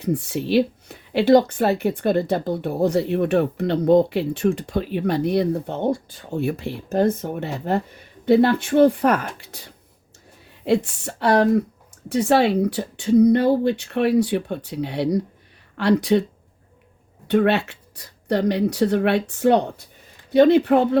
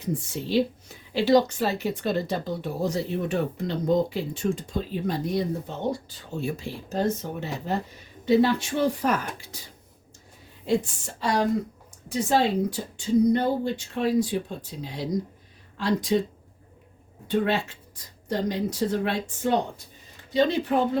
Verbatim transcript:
can see. It looks like it's got a double door that you would open and walk into to put your money in the vault or your papers or whatever. But in actual fact, it's um, designed to, to know which coins you're putting in and to direct them into the right slot. The only problem